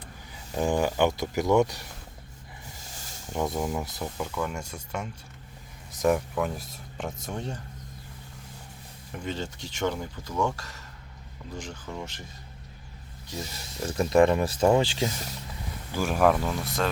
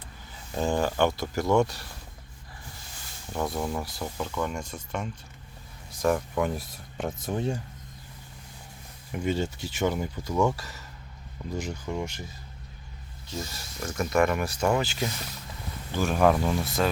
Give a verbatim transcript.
автопілот, одразу у нас все, паркувальний асистент, все повністю працює. Біля такий чорний потолок, дуже хороший, такі з алькантарами вставочки, дуже гарно воно все